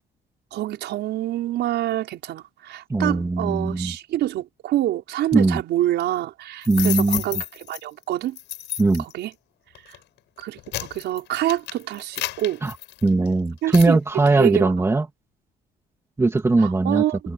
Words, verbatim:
거기 정말 괜찮아. 딱 어 어. 쉬기도 좋고 사람들이 잘 음. 몰라. 그래서 음. 관광객들이 많이 없거든 음. 거기에. 그리고 거기서 카약도 탈 수 있고 네. 할 수 있는 투명 게 카약 되게 이런 많아. 거요? 요새 그런 거 많이 어 하더라고.